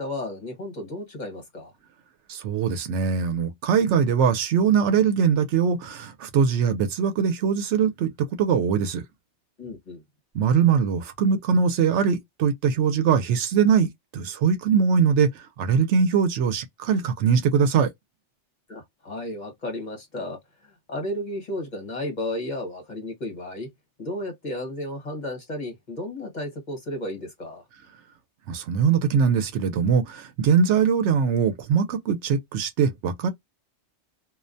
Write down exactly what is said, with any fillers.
タは日本とどう違いますか？そうですね。あの、海外では主要なアレルゲンだけを太字や別枠で表示するといったことが多いです。うんうん。〇〇を含む可能性ありといった表示が必須でないというそういう国も多いので、アレルゲン表示をしっかり確認してください。あ、はい、わかりました。アレルギー表示がない場合やわかりにくい場合、どうやって安全を判断したり、どんな対策をすればいいですか？まあ、そのような時なんですけれども、原材料欄を細かくチェックして分かっ